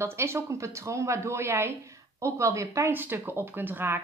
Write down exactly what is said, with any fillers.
Dat is ook een patroon waardoor jij ook wel weer pijnstukken op kunt raken.